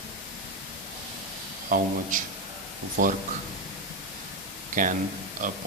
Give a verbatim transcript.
how much work can a